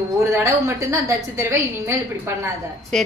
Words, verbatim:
ஒரு தடவை மட்டும் தான் தச்சு தருவேன், இனிமேல் இப்படி பண்ணாத. சரி.